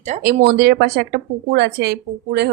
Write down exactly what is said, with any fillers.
এই মন্দিরের পাশে একটা পুকুর আছে, এই পুকুরে